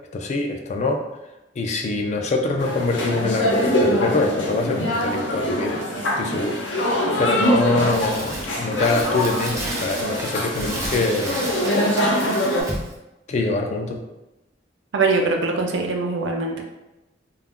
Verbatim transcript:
esto sí, esto no. Y si nosotros nos convertimos en la bueno, esto va a ser muy feliz toda tu vida, estoy seguro. Pero no, no te hagas tú de ti, o sea, es una cosa que tenemos que, que llevar juntos. A ver, yo creo que lo conseguiremos igualmente.